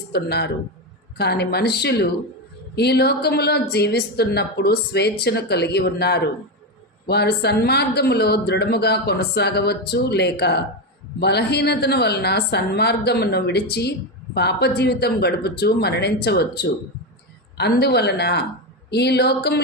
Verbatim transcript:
జీవిస్తున్నారు. కానీ మనుషులు ఈ లోకములో జీవిస్తున్నప్పుడు స్వేచ్ఛను కలిగి ఉన్నారు. వారు సన్మార్గములో దృఢముగా కొనసాగవచ్చు, లేక బలహీనతను వలన సన్మార్గమును విడిచి పాప జీవితం గడుపుచూ మరణించవచ్చు. అందువలన ఈ లోకము